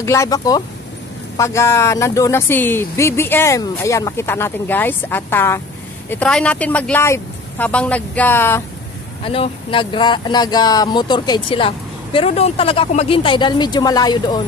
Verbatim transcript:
Live ako pag uh, nandoon na si B B M. Ayan, makita natin guys. At uh, i-try natin mag-live habang nag uh, ano, nag, nag uh, motorcade sila. Pero doon talaga ako maghintay dahil medyo malayo doon.